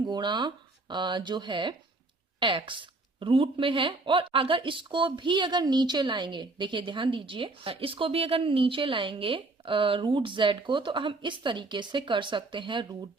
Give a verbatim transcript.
गुणा जो है एक्स रूट में है, और अगर इसको भी अगर नीचे लाएंगे, देखिए ध्यान दीजिए, इसको भी अगर नीचे लाएंगे रूट जेड को, तो हम इस तरीके से कर सकते हैं रूट